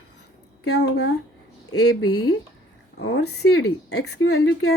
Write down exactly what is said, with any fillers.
क्या होगा, A B और सी डी। एक्स की वैल्यू क्या